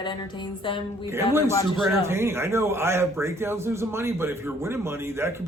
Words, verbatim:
entertains them, we'd rather watch a show. Gambling's super entertaining. I know I have breakdowns losing money, but if you're winning money, that could